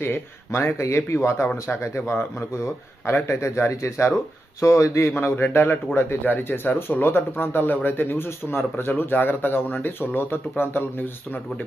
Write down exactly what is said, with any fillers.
మన యొక్క ఏపీ వాతావరణ శాఖ అయితే మనకు అలర్ట్ అయితే జారీ చేశారు. సో ఇది మనకు రెడ్ అలర్ట్ కూడా అయితే జారీ చేశారు. సో లోతట్టు ప్రాంతాల్లో ఎవరైతే నివసిస్తున్నారో ప్రజలు జాగ్రత్తగా ఉండండి. సో లోతట్టు ప్రాంతాల్లో నివసిస్తున్నటువంటి